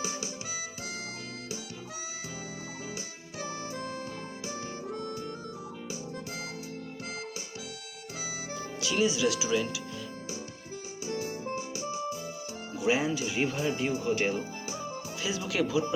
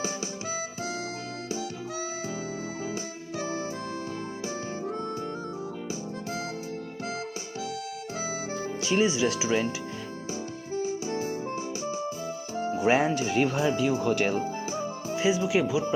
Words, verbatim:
Chili's Restaurant, Grand River View Hotel, ফেসবুকে vote